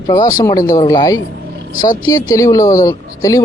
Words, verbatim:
பிரகாசம் அடைந்தவர்களாய் சத்திய தெளிவுள்ளவர்கள் தெளிவு